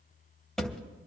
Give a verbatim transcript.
(no speech)